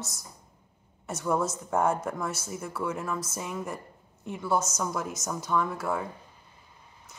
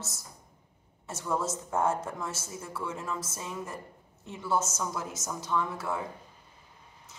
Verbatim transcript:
as well as the bad, but mostly the good. And I'm seeing that you'd lost somebody some time ago.